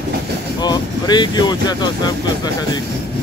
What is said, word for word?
A régió Cseh az nem közlekedik.